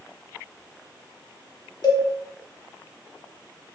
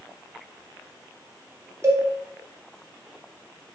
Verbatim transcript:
(no speech)